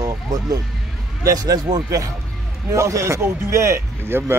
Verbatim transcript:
Uh, but look, let's let's work out. You know what I'm saying? Let's go do that. Yeah, man.